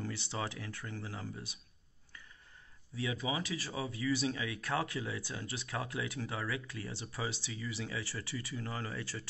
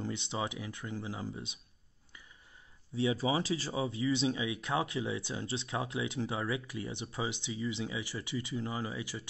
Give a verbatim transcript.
when we start entering the numbers. The advantage of using a calculator and just calculating directly as opposed to using H O two two nine or H O